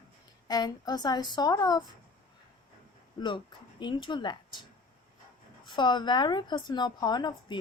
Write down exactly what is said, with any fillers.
And as I sort of look into that, for a very personal point of view,